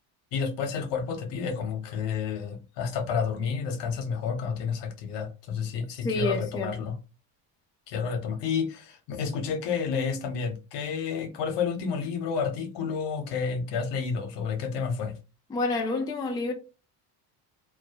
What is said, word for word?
Y después el cuerpo te pide como que hasta para dormir descansas mejor cuando tienes actividad. Entonces sí, sí Sí, quiero es cierto. retomarlo. Quiero retomar. Y escuché que lees también. ¿Qué, cuál fue el último libro, artículo que, que has leído? ¿Sobre qué tema fue? Bueno, el último libro.